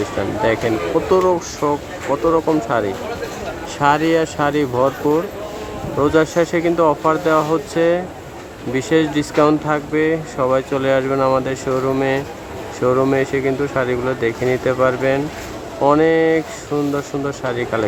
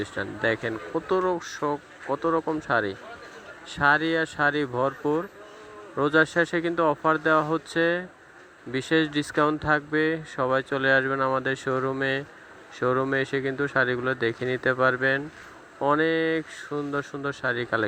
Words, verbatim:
দেখেন কত রকম কত রকম শাড়ি শাড়ি আর শাড়ি ভরপুর। রোজার শেষে কিন্তু অফার দেওয়া হচ্ছে, বিশেষ ডিসকাউন্ট থাকবে। সবাই চলে আসবেন আমাদের শোরুমে। শোরুমে এসে কিন্তু শাড়িগুলো দেখে নিতে পারবেন। অনেক সুন্দর সুন্দর শাড়ি কালেকশন।